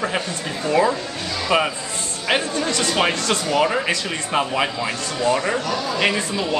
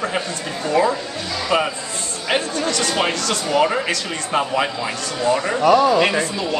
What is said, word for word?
What happens before, but I don't think it's just white, it's just water. Actually, it's not white wine, it's water. Oh, okay. And it's in the